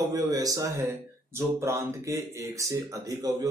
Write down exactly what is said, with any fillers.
अवयव ऐसा है जो प्रांत के एक से अधिक अवयव